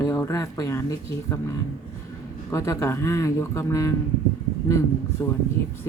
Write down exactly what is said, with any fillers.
เอารากไปหารเลขคีย์กำลังก็เท่ากับห้ายกกำลังหนึ่งส่วนยี่สิบสี่